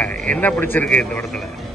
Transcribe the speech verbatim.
என்ன பிடிச்சிருக்கு இந்த இடத்துல?